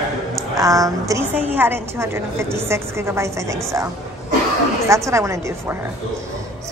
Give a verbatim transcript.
Um, did he say he had it in two hundred fifty-six gigabytes? I think so. So that's what I want to do for her.